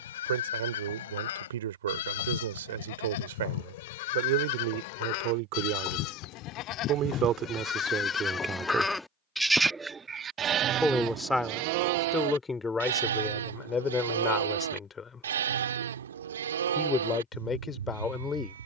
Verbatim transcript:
Prince Andrew went to Petersburg on business, as he told his family, but really to meet Anatoly Kuryagin, whom he felt it necessary to encounter. Napoleon was silent, still looking derisively at him and evidently not listening to him. He would like to make his bow and leave,